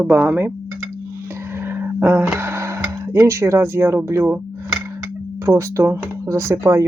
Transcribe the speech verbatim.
зубами. Інший раз я роблю, просто засипаю